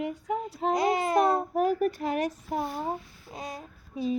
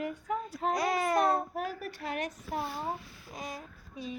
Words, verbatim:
잘했어, 잘했어. 아이고, 잘했어. 응.